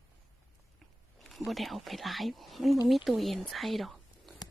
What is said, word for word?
บ่ได้เอาไปหลายมันบ่มีตู้เย็นใส่ดอก